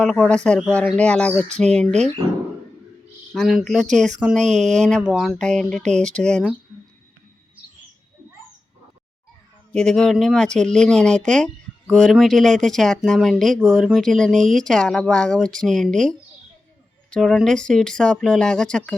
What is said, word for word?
వాళ్ళు కూడా సరిపోరండి, అలాగ వచ్చినాయండి. మన ఇంట్లో చేసుకున్న ఏమైనా బాగుంటాయండి టేస్ట్గాను. ఇదిగోండి మా చెల్లి నేనైతే గోరుమిటీలు అయితే చేస్తున్నామండి. గోరుమిటీలు అనేవి చాలా బాగా వచ్చినాయండి. చూడండి స్వీట్ షాప్లో లాగా చక్కగా